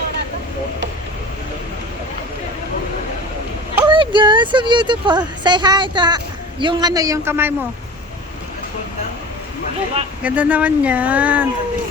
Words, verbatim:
Oh my God, so beautiful. Say hi to yung ano, yung kamay mo. Ganda naman yan.